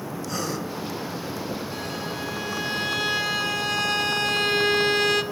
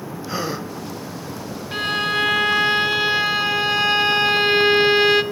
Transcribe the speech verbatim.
(no speech)